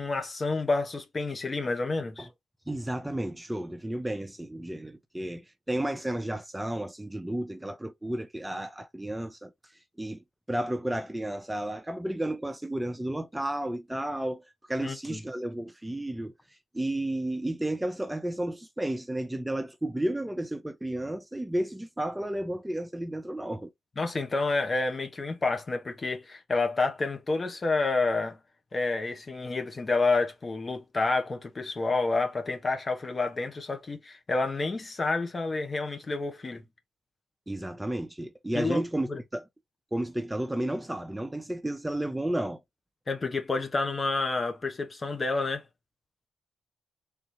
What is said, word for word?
uma ação barra suspense ali, mais ou menos? Exatamente, show, definiu bem, assim, o gênero, porque tem umas cenas de ação, assim, de luta, que ela procura a, a criança, e para procurar a criança, ela acaba brigando com a segurança do local e tal, porque ela insiste que ela levou o filho, e, e tem aquela a questão do suspense, né, de dela descobrir o que aconteceu com a criança e ver se de fato ela levou a criança ali dentro ou não. Nossa, então é, é meio que um impasse, né, porque ela tá tendo toda essa... É, esse enredo assim dela, tipo, lutar contra o pessoal lá pra tentar achar o filho lá dentro, só que ela nem sabe se ela le- realmente levou o filho. Exatamente. E Que a gente, como, loucura. especta- como espectador, também não sabe, não tem certeza se ela levou ou não. É porque pode estar numa percepção dela, né?